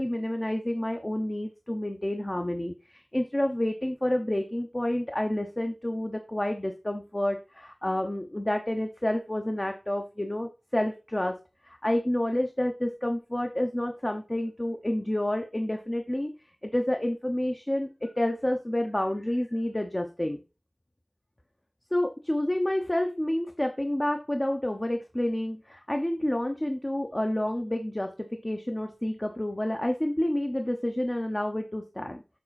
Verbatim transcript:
minimizing my own needs to maintain harmony. Instead of waiting for a breaking point, I listened to the quiet discomfort. Um, that in itself was an act of, you know, self trust. I acknowledge that discomfort is not something to endure indefinitely. It is a information. It tells us where boundaries need adjusting. So, choosing myself means stepping back without over explaining. I didn't launch into a long, big justification or seek approval. I simply made the decision and allow it to stand.